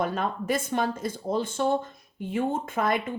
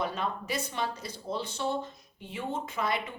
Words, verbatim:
Now this month is also, you try to